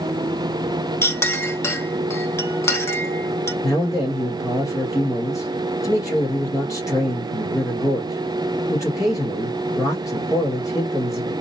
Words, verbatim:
Now and then he would pause for a few moments to make sure that he was not straying from the river gorge, which occasionally rocks and foliage hid from his